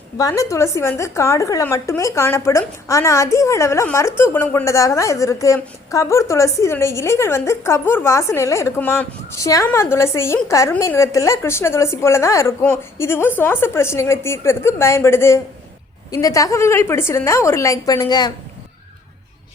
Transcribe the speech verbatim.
வன துளசி வந்து காடுகளில் மட்டுமே காணப்படும். ஆனால் அதிக அளவில் மருத்துவ குணம் கொண்டதாக தான் இது இருக்குது. கபூர் துளசி இதனுடைய இலைகள் வந்து கபூர் வாசனையில் இருக்குமா. ஷியாமா துளசியும் கருமை நிறத்தில் கிருஷ்ண துளசி போல தான் இருக்கும். இதுவும் சுவாச பிரச்சனைகளை தீர்க்கிறதுக்கு பயன்படுது. இந்த தகவல்கள் பிடிச்சிருந்தா ஒரு லைக் பண்ணுங்கள்.